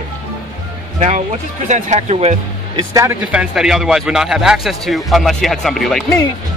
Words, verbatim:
Now, what this presents Hector with is static defense that he otherwise would not have access to unless he had somebody like me